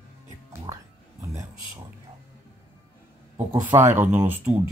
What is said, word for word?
Eppure non è un sogno. Poco fa ero nello studio